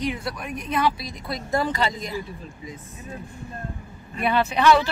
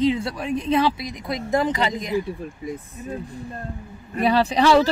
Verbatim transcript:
यहाँ पे देखो एकदम खाली है। यहाँ से हाँ